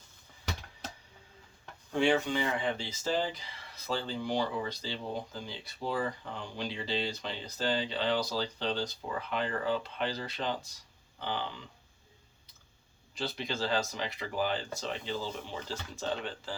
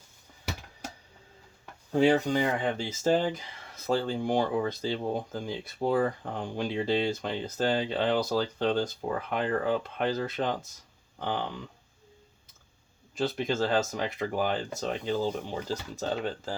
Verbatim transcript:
Moving out from there, I have the Stag, slightly more overstable than the Explorer. Um, windier days might need a Stag. I also like to throw this for higher up hyzer shots, um, just because it has some extra glide, so I can get a little bit more distance out of it than